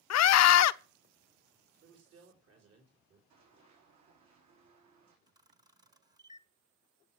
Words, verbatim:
Ah! Who's still a president?